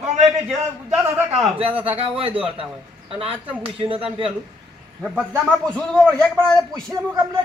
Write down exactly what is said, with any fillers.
અમે કે જ્યાદા થકા જ્યાદા થકા હોય દોડતા હોય અને આજ તમ પૂછ્યું ન તને પેલું મેં બધામાં પૂછું તો એક પણ પૂછીને હું કમ્પ્લેટ